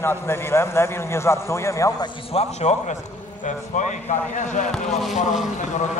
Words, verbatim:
nad Nevillem. Neville nie żartuje, miał taki słabszy okres w swojej karierze, było sporo tego rodzaju